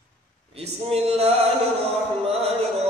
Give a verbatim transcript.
بسم الله الرحمن الرحيم